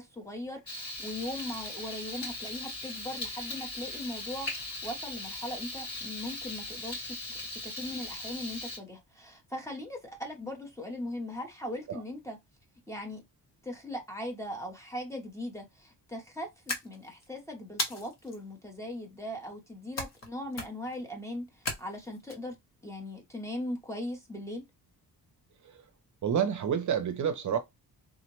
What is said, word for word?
صغير، ويوم مع ورا يوم هتلاقيها بتكبر لحد ما تلاقي الموضوع وصل لمرحلة انت ممكن ما تقدرش في كثير من الاحيان ان انت تواجهها. فخليني اسألك برضو السؤال المهم، هل حاولت ان انت يعني تخلق عادة او حاجة جديدة تخفف من احساسك بالتوتر المتزايد ده، او تديلك نوع من انواع الامان علشان تقدر يعني تنام كويس بالليل؟ والله أنا حاولت قبل كده بصراحة،